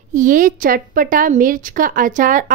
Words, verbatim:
ये चटपटा मिर्च का अचार